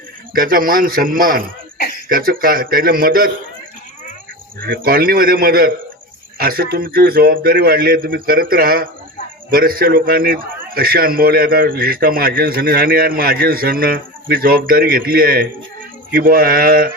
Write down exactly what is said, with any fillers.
त्याचा मान सन्मान, त्याचं का त्याला मदत, कॉलनीमध्ये मदत, असं तुमची जबाबदारी वाढली आहे, तुम्ही करत राहा. बऱ्याचशा लोकांनी असे अनुभवले, आता विशेषतः महाजन सण आणि महाजन सण मी जबाबदारी घेतली आहे की बुवा ह्या